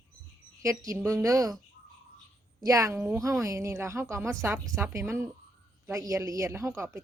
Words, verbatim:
เฮ็ดกินเบิ่งเด้อย่างหมูเฮาให้นี่ล่ะเฮาก็เอามาซับซับให้มันละเอียดละเอียดแล้วเฮาก็เอาไป